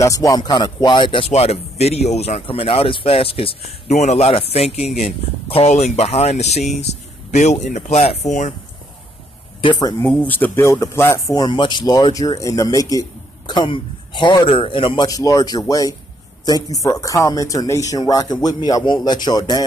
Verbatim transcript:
That's why I'm kind of quiet. That's why the videos aren't coming out as fast, because doing a lot of thinking and calling behind the scenes, building the platform, different moves to build the platform much larger and to make it come harder in a much larger way. Thank you for Commenter Nation rocking with me. I won't let y'all down.